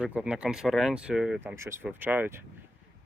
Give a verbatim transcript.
наприклад, на конференцію, там щось вивчають.